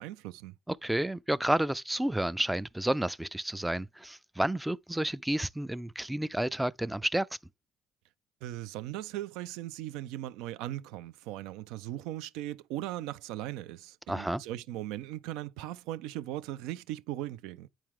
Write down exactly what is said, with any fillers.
beeinflussen? Okay, ja, gerade das Zuhören scheint besonders wichtig zu sein. Wann wirken solche Gesten im Klinikalltag denn am stärksten? Besonders hilfreich sind sie, wenn jemand neu ankommt, vor einer Untersuchung steht oder nachts alleine ist. In Aha. solchen Momenten können ein paar freundliche Worte richtig beruhigend wirken.